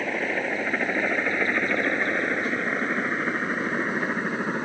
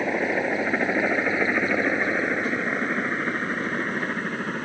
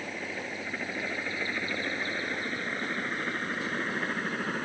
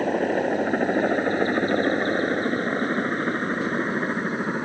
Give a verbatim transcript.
(no speech)